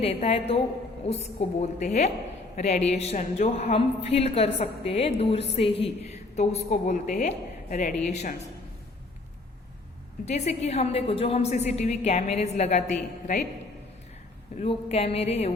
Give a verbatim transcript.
देता है तो उसको बोलते हैं रेडिएशन। जो हम फील कर सकते हैं दूर से ही तो उसको बोलते हैं रेडिएशन। जैसे कि हम देखो जो हम सीसीटीवी कैमरेज लगाते हैं, राइट, जो कैमरे है